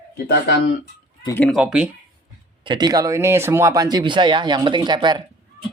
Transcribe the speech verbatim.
kita akan bikin kopi. Jadi kalau ini semua panci bisa ya, yang penting ceper.